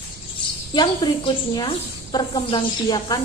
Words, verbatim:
Yang berikutnya, perkembangbiakan